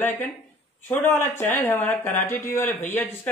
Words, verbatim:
lichen छोटा वाला channel है हमारा कराटे टीवी वाले भैया, जिसका